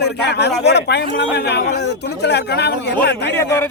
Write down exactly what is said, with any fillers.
துணிச்சலா இருக்கானா அவனுக்கு